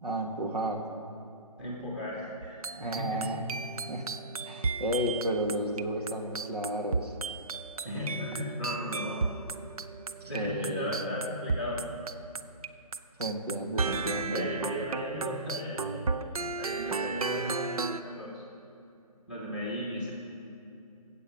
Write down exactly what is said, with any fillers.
Ah, empujado. Empujar. Ah, ey, pero los dibujos están muy claros. No, no, no. Sí, ya Sí, está explicado. se entiende, se entiende. Oye, oye, hay amigos también. Hay, yo tengo unos amigos que son los, los de Medellín y sí,